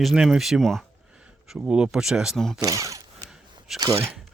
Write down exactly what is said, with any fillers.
Між ними всіма, щоб було по-чесному. Так, чекай.